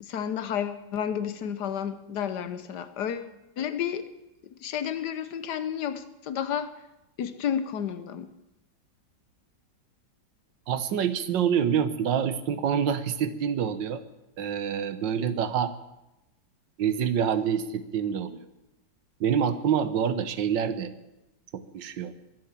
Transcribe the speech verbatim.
sen de hayvan gibisin falan derler mesela. Öyle bir şeyde mi görüyorsun kendini yoksa daha üstün konumda mı? Aslında ikisi de oluyor biliyor musun? Daha üstün konumda hissettiğim de oluyor. Ee, böyle daha rezil bir halde hissettiğim de oluyor. Benim aklıma bu arada şeyler de çok düşüyor.